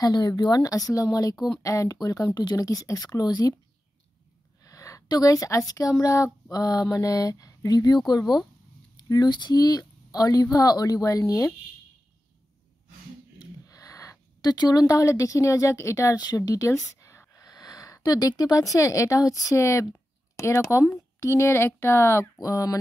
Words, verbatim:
Hello everyone, আসসালামু আলাইকুম and welcome to জোনাকিস exclusive. तो गाइस आज के আমরা মানে রিভিউ করব লুসি অলিভা অলিভ অয়েল নিয়ে। তো চলুন তাহলে দেখে নেওয়া যাক এটার ডিটেইলস। তো দেখতে পাচ্ছেন এটা হচ্ছে এরকম টিনের একটা মানে